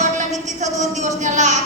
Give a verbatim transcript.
म्हटलं मी तिथं दोन दिवस त्याला